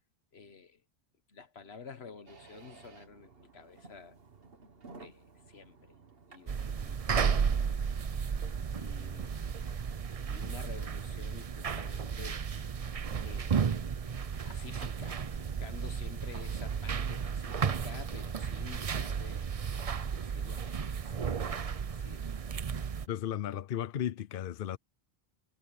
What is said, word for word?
eh, las palabras revolución sonaron en mi cabeza eh, siempre. Y, y una revolución justamente eh, pacífica, buscando siempre esa parte pacífica, pero sin dejar de decirlo. Desde la narrativa crítica, desde la